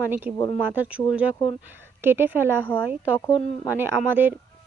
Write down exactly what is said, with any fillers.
মানে কি বলবো, মাথার চুল যখন কেটে ফেলা হয় তখন মানে আমাদের